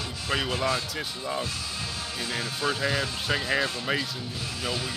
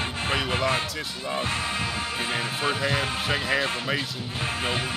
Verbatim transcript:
We play with a lot of intention. A lot of, in, in the first half, the second half for Mason, you know, we